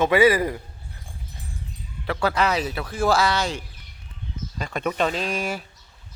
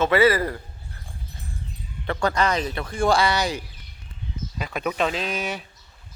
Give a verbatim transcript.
ตบไปได้เลยเจ้าก้อนอ้ายเจ้าคือว่าอ้ายขอจกเจ้านี่